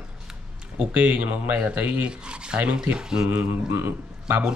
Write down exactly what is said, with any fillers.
ok, nhưng mà hôm nay là thấy thái miếng thịt ba bốn